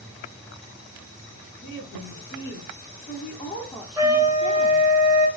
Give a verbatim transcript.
We have been deceived, for we all thought she was dead.